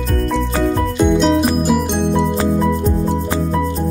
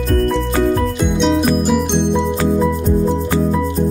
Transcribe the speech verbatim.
(no speech)